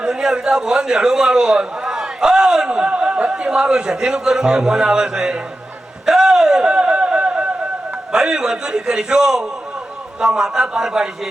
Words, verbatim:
દુનિયા વિતા ફોન દેડું મારો ઓન પત્તી મારું જધીનું કરું કે ફોન આવે છે ભાઈ મજૂરી કરીશો તો માતા પાર પાડી છે